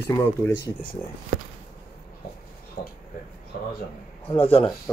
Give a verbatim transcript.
してもらうと嬉しいですね。は、は、え、花じゃない。花じゃない。